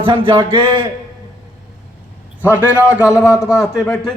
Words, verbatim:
ਜਾਗੇ ਸਾਡੇ ਨਾਲ ਗੱਲਬਾਤ ਵਾਸਤੇ ਬੈਠੇ